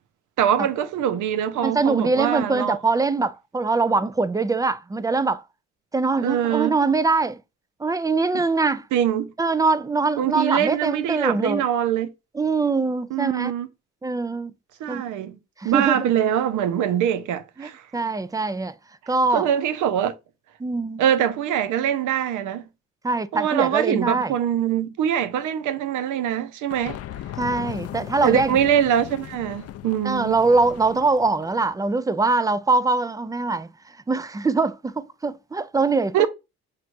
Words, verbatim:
แต่ว่ามันก็สนุกดีนะพอมันสนุกดีเล่นเพลินๆแต่พอเล่นแบบพอเราหวังผลเยอะๆอ่ะมันจะเริ่มแบบจะนอนเออนอนไม่ได้เอ้ยอีกนิดนึงนะจริงเออนอนนอนนอนหลับไม่เต็มไม่ได้หลับได้นอนเลยอืมใช่ไหมเออใช่บ้าไปแล้วเหมือนเหมือนเด็กอ่ะใช่ใช่เนี่ยก็เรื่องที่เขาว่าเออแต่ผู้ใหญ่ก็เล่นได้นะใช่เพราะว่าเราก็เห็นบางคนผู้ใหญ่ก็เล่นกันทั้งนั้นเลยนะใช่ไหมใช่แต่ถ้าเราแยกไม่เล่นแล้วใช่ไหมเออเราเราเราต้องเอาออกแล้วล่ะเรารู้สึกว่าเราเฝ้าเฝ้าเอาไม่ไหวเราเราเราเหนื่อย